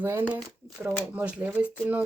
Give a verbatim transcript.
новини про можливості